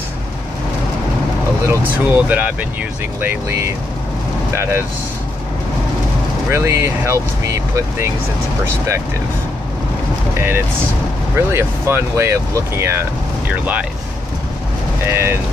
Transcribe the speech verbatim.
a little tool that I've been using lately that has really helped me put things into perspective. And it's really a fun way of looking at your life. And